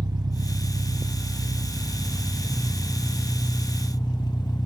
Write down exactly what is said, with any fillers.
(no speech)